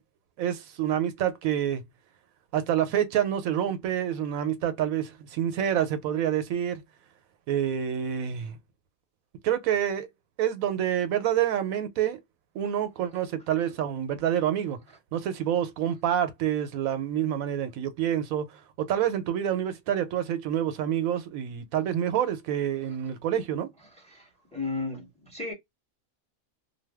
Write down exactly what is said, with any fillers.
Es una amistad que hasta la fecha no se rompe, es una amistad tal vez sincera, se podría decir. Eh, Creo que es donde verdaderamente uno conoce tal vez a un verdadero amigo. No sé si vos compartes la misma manera en que yo pienso, o tal vez en tu vida universitaria tú has hecho nuevos amigos y tal vez mejores que en el colegio, ¿no? Mm, sí,